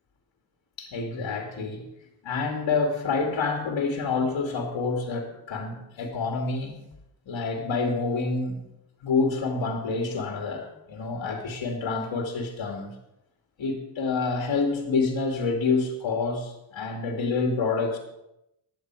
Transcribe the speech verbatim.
Exactly. And uh, freight transportation also supports that con- economy, like by moving goods from one place to another. You know, efficient transport systems. It uh, helps business reduce costs and deliver products